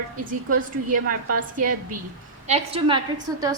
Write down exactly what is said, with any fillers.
Is equals to ये हमारे पास क्या है बी। एक्स जो मैट्रिक्स होता है